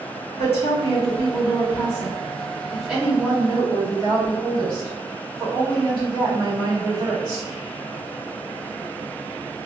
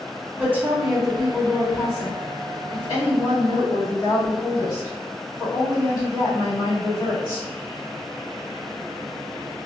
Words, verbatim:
But tell me of the people who are passing, if any one noteworthy thou beholdest, for only unto that my mind reverts.